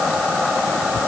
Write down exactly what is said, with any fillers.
(no speech)